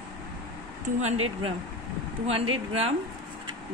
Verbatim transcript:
two hundred gram two hundred gram